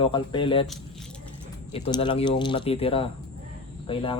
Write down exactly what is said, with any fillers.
Local pellet. Ito na lang yung natitira. Kailangan